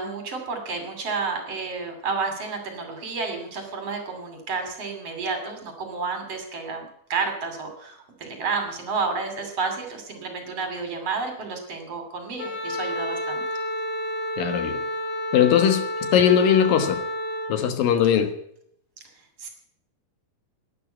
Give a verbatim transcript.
mucho porque hay mucha eh, avance en la tecnología y hay muchas formas de comunicarse inmediatos, no como antes que eran cartas o, o telegramas, sino ahora es, es fácil, es simplemente una videollamada y pues los tengo conmigo y eso ayuda bastante. Claro, yo. Pero entonces, ¿está yendo bien la cosa? ¿Lo estás tomando bien?